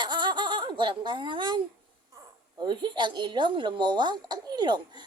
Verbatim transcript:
Ah, gulam ka na naman. Oisis, ang ilong, lumuwag. Ang ilong.